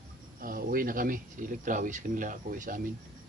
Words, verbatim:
uh, uwi na kami. Si Electrawis kanila, ako sa amin.